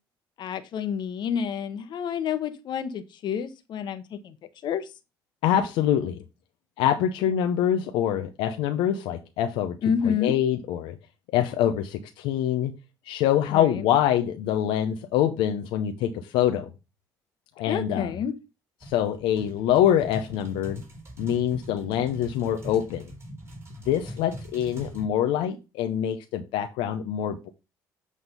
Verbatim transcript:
actually mean and how I know which one to choose when I'm taking pictures? Absolutely. Aperture numbers or f numbers like f over Mm-hmm. two point eight or f over sixteen show how Right. wide the lens opens when you take a photo. And Okay. um, so a lower f number means the lens is more open. This lets in more light and makes the background more blurry.